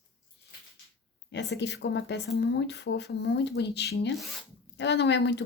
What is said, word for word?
Essa aqui ficou uma peça muito fofa, muito bonitinha. Ela não é muito